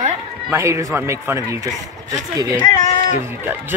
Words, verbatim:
What? My haters might make fun of you. Just, just give you, give you, just.